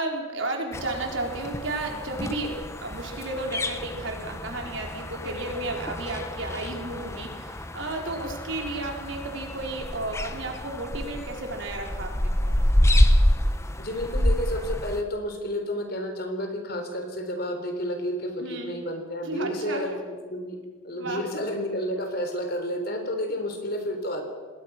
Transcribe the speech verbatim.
और जानना चाहती हूँ, क्या जब भी मुश्किलें तो डेफ़िनेटली हर क कहाँ नहीं आती, तो करियर में अब अभी आपकी आई होंगी। अ, तो उसके लिए आपने कभी कोई अ, अपने आप को मोटिवेट कैसे बनाया रखा आपने? जी, बिल्कुल देखिए, सबसे पहले तो मुश्किलें तो मैं कहना चाहूँगा कि ख़ासकर से जब आप देखिए लकीर के फ़कीर नहीं बनते हैं, हुँ। भीड़ से अच्छा, अगर ज़िंदगी मतलब भीड़ वाह! से अलग निकलने का फ़ैसला कर लेते हैं, तो देखिए मुश्किलें फिर तो आती हैं।